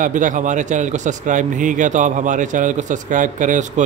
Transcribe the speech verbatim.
अभी तक हमारे चैनल को सब्सक्राइब नहीं किया तो आप हमारे चैनल को सब्सक्राइब करें, उसको